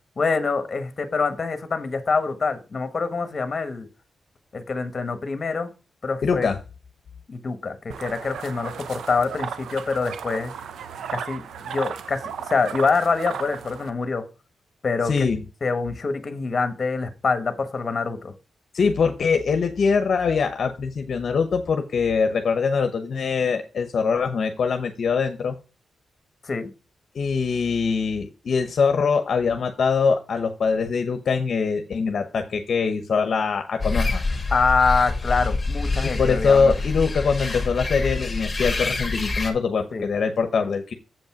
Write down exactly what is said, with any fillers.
Bueno, este, pero antes de eso también ya estaba brutal. No me acuerdo cómo se llama el, el que lo entrenó primero, pero Iruka. fue Ituca, que, que era creo que no lo soportaba al principio, pero después casi, yo, casi, o sea, iba a dar rabia por él, solo que no murió. Pero que Sí, se llevó un shuriken gigante en la espalda por salvar a Naruto. sí, porque él le tiene rabia al principio a Naruto porque recuerda que Naruto tiene el zorro de las nueve colas metido adentro Sí, y, y el zorro había matado a los padres de Iruka en el, en el ataque que hizo a la a Konoha. ah, claro, mucha Y por gente, eso obviamente. Iruka cuando empezó la serie le tenía cierto resentimiento a Naruto pues, porque él Sí. era el portador del ki.